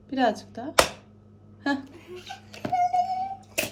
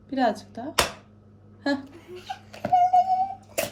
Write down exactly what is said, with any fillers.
Birazcık daha. Heh.